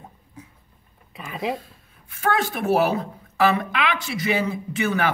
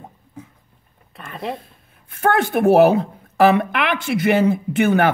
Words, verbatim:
Got it? First of all, um, oxygen do not